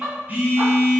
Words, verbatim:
(no speech)